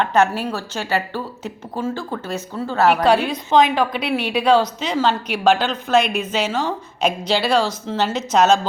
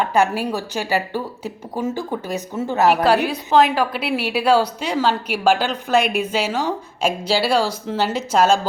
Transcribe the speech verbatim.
Turning వచ్చేటట్టు తిప్పుకుంటూ కుట్టు వేసుకుంటూ రావాలి. కర్వ్స్ పాయింట్ ఒకటి నీట్గా వస్తే మనకి బటర్ఫ్లై డిజైన్ ఎగ్జాక్ట్గా వస్తుందండి. చాలా